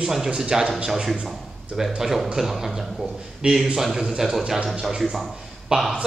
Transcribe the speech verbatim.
预算就是加减消去法，对不对？同学我们课堂上讲过，列预算就是在做加减消去法，把